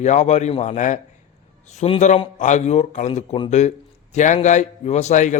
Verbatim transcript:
வியாபாரியுமான சுந்தரம் ஆகியோர் கலந்து கொண்டு தேங்காய் விவசாயிகள்